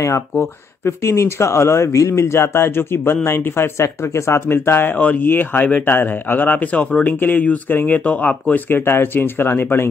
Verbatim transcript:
आपको पंद्रह इंच का अलॉय व्हील मिल जाता है जो कि एक सौ पचानवे सेक्टर के साथ मिलता है और ये हाईवे टायर है। अगर आप इसे ऑफ रोडिंग के लिए यूज करेंगे तो आपको इसके टायर चेंज कराने पड़ेंगे।